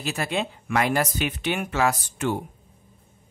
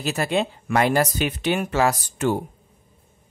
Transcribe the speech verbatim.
কি থাকে minus fifteen plus two